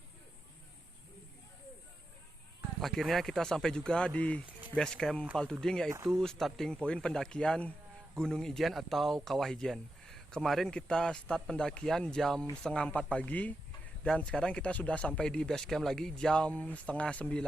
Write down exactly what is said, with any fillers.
Akhirnya kita sampai juga di base camp Paltuding, yaitu starting point pendakian Gunung Ijen atau Kawah Ijen. Kemarin kita start pendakian jam setengah empat pagi dan sekarang kita sudah sampai di base camp lagi jam setengah sembilan.